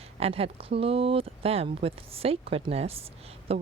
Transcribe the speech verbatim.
and had clothed them with sacredness, the